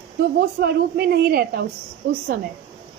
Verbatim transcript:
तो वो स्वरूप में नहीं रहता उस उस समय।